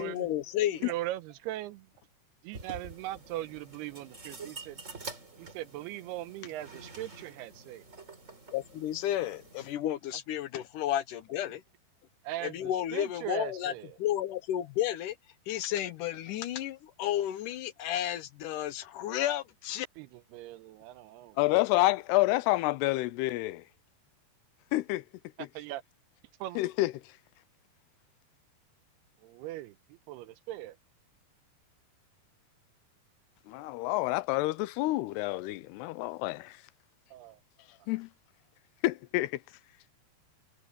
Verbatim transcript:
You know what else is crazy? Jesus out his mouth told you to believe on the scripture. He said, he said, believe on me as the scripture had said. That's what he said. If you want the spirit to flow out your belly, as if you want living water to flow out your belly, he say, believe on me as the scripture. People barely, I don't know. Oh, that's what I. Oh, that's how my belly big. Yeah, full of, wait, he full of the spirit. My Lord, I thought it was the food I was eating. My Lord. Uh,